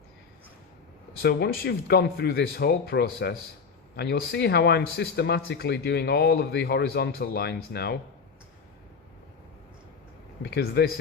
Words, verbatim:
So once you've gone through this whole process, and you'll see how I'm systematically doing all of the horizontal lines now, because this